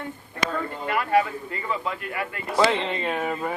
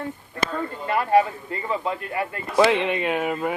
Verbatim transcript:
Not have as big of a budget as they do. Wait again, man.